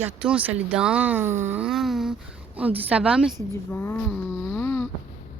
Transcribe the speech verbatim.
Bientôt on salle dedans. On dit ça va mais c'est du vent.